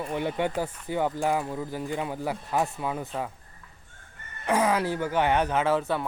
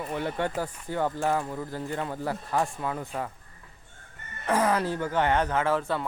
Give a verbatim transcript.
ओळखत असतो आपला मुरुड जंजिरामधला खास माणूस हा. आणि बघा ह्या झाडावरचा